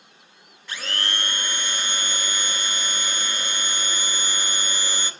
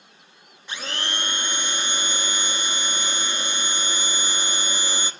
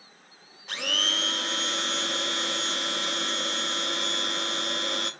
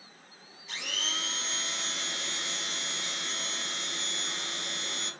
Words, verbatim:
(no speech)